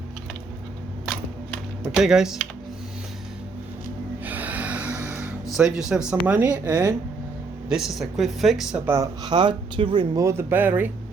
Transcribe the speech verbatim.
Okay guys, save yourself some money, and this is a quick fix about how to remove the battery